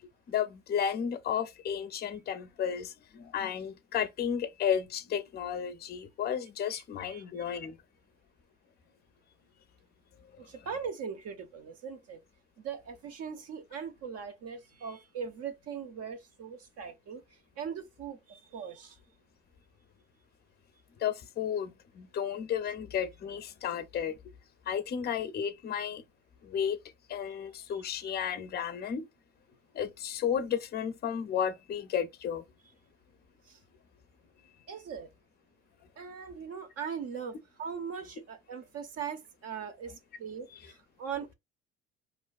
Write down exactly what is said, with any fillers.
The blend of ancient temples and cutting edge technology was just mind blowing. Japan is incredible, isn't it? The efficiency and politeness of everything were so striking, and the food, of course. The food, don't even get me started. I think I ate my weight in sushi and ramen. It's so different from what we get here. Is it? And you know, I love how much uh, emphasis uh, is placed on